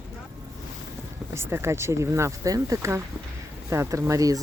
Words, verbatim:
Ось така чарівна автентика. Театр Марії